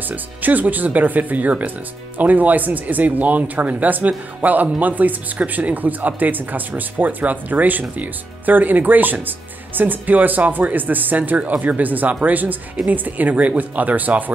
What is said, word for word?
Choose which is a better fit for your business. Owning the license is a long-term investment, while a monthly subscription includes updates and customer support throughout the duration of the use. Third, integrations. Since P O S software is the center of your business operations, it needs to integrate with other software